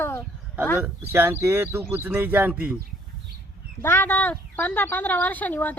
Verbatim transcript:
अगं शांती, तू कुछ नाही जानती. दहा दहा पंधरा पंधरा वर्षांनी होत